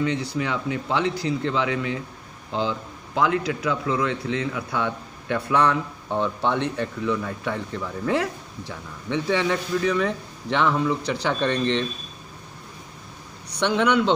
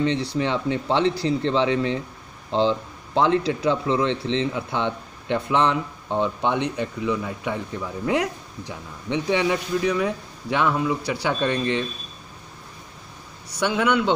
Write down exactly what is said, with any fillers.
में जिसमें आपने पॉलीथीन के बारे में और पॉलीटेट्राफ्लोरोएथिलीन अर्थात टेफ्लॉन और पॉलीएक्रिलोनाइट्राइल के बारे में जाना। मिलते हैं नेक्स्ट वीडियो में, जहां हम लोग चर्चा करेंगे संघनन